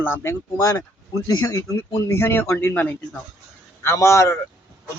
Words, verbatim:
লাভ নেই। তোমার তুমি কোন মিশনে কন্টেন্ট বানাইতে চাও? আমার